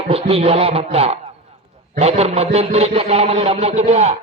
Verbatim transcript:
कुस्ती याला म्हणता नाहीतर मध्यंतरीच्या काळामध्ये रमण्यात होत्या